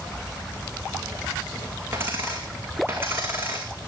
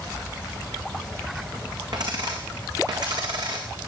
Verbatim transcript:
(no speech)